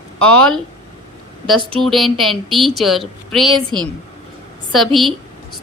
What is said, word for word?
All the student and teacher praise him. सभी